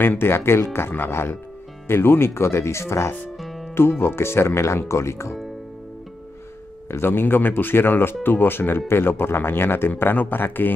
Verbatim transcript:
Mente aquel carnaval, el único de disfraz, tuvo que ser melancólico. El domingo me pusieron los tubos en el pelo por la mañana temprano para que